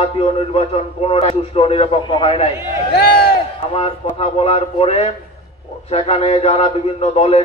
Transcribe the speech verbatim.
জাতীয় নির্বাচন কোনটা সুষ্ঠু নিরপেক্ষ হয় নাই। আমার কথা বলার পরে সেখানে যারা বিভিন্ন দলের